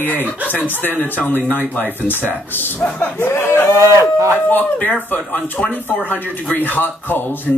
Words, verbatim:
Since then, it's only nightlife and sex. I've walked barefoot on twenty-four hundred degree hot coals in